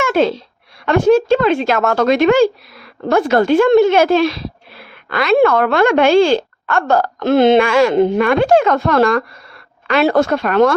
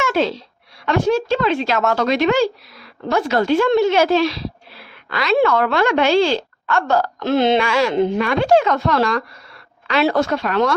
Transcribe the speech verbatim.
सकते थे। अब इसमें इतनी बड़ी सी क्या बात हो गई थी भाई, बस गलती से हम मिल गए थे एंड नॉर्मल है भाई। अब मैं मैं भी तो एक अल्फा हूं ना। एंड उसका फरमान